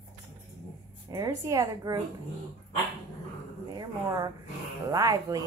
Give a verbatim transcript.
There's the other group. They're more lively.